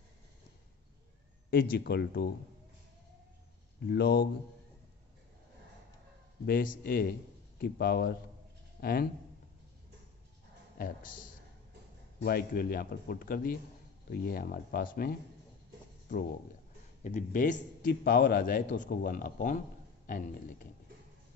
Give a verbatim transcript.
Is equal to log base ए की power N x, Y की value यहाँ पर पुट कर दिए तो ये हमारे पास में प्रूव हो गया। यदि बेस की पावर आ जाए तो उसको वन अपॉन एन में लिखेंगे।